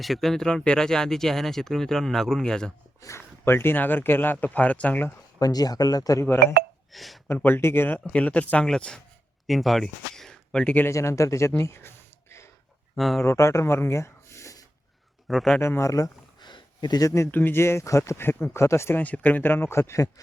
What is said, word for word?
शेतकरी मित्रांनो पेराच्या आधी जे आहे ना शेतकरी मित्रांनो नांगरून घ्यायचं. पलटी नागर केला तर फारच चांगलं, पंजी हाकलला तरी बरं आहे, पण पलटी केलं केलं तर चांगलंच. तीन फावडी पलटी केल्याच्या नंतर त्याच्यात मी रोटावेटर मारून घ्या. रोटावेटर मारलं की त्याच्यात तुम्ही जे खत फेक खत असते का शेतकरी मित्रांनो खत फे